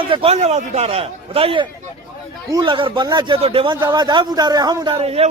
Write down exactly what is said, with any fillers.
कौन आवाज उठा रहा है बताइए? पुल अगर बनना चाहिए तो डेवन से आवाज आप उठा रहे हैं, हम उठा रहे हैं।